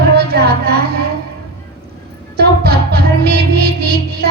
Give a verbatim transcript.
हो जाता है तो पत्थर में भी दिखता